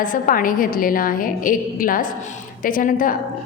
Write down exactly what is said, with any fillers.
असं पाणी घेतलेलं आहे एक ग्लास. त्याच्यानंतर